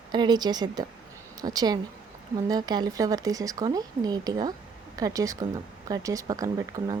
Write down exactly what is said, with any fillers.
Ready చేసేద్దాం. వచ్చేయండి. ముందుగా క్యాలీఫ్లవర్ తీసేసుకొని నీట్గా కట్ చేసుకుందాం. కట్ చేసి పక్కన పెట్టుకున్నాం